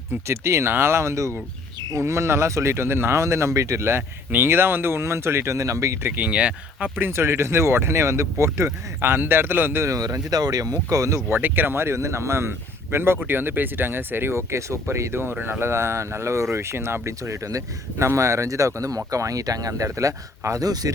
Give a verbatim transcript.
சித்தி நான்லாம் வந்து உண்மைன்னெல்லாம் சொல்லிட்டு வந்து நான் வந்து நம்பிட்டு இல்லை, நீங்கள் தான் வந்து உண்மைன்னு சொல்லிட்டு வந்து நம்பிக்கிட்டு இருக்கீங்க அப்படின்னு சொல்லிட்டு வந்து உடனே வந்து போட்டு அந்த இடத்துல வந்து ரஞ்சிதாவுடைய மூக்கை வந்து உடைக்கிற மாதிரி வந்து நம்ம வெண்பா குட்டி வந்து பேசிட்டாங்க. சரி ஓகே சூப்பர், இதுவும் ஒரு நல்லதான் நல்ல ஒரு விஷயம் தான் அப்படின்னு சொல்லிட்டு வந்து நம்ம ரஞ்சிதாவுக்கு வந்து மொக்கை வாங்கிட்டாங்க அந்த இடத்துல. அதுவும்